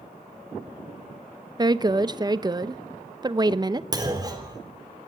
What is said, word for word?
Very good, very good. But wait a minute.